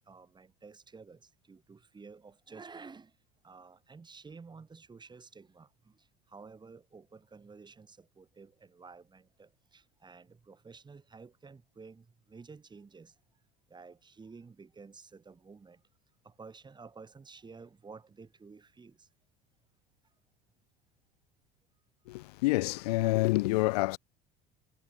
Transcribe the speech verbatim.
uh, mental struggles due to fear of judgment uh, and shame on the social stigma. However, open conversation, supportive environment, and professional help can bring major changes. Like healing begins the moment a person a person share what they truly feels. Yes, and you're absolutely